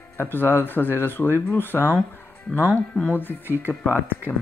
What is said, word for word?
apesar de fazer a sua evolução, não modifica praticamente